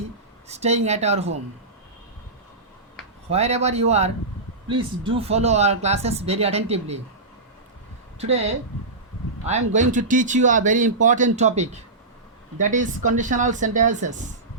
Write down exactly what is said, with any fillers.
staying at our home. Wherever you are, please do follow our classes very attentively. Today, I am going to teach you a very important topic, that is conditional sentences.